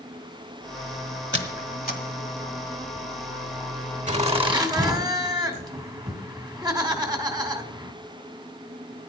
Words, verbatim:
(no speech)